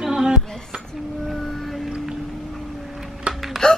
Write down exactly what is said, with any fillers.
Best one.